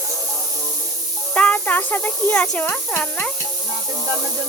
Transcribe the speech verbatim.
তা তার সাথে কি আছে মা রান্নায়?